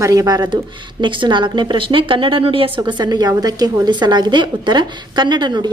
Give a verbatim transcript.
ಮರೆಯಬಾರದು. ನೆಕ್ಸ್ಟ್ ನಾಲ್ಕನೇ ಪ್ರಶ್ನೆ, ಕನ್ನಡ ನುಡಿಯ ಸೊಗಸನ್ನು ಯಾವುದಕ್ಕೆ ಹೋಲಿಸಲಾಗಿದೆ? ಉತ್ತರ ಕನ್ನಡ ನುಡಿಯ